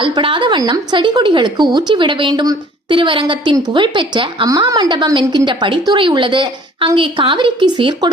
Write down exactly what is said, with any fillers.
படாத வண்ணம் செடி கொடிகளுக்கு ஊற்றிவிட வேண்டும். திருவரங்கத்தின் புகழ்பெற்ற அம்மா மண்டபம் என்கின்ற படித்துறை உள்ளது. அங்கே காவிரிக்கு சீர்கொடு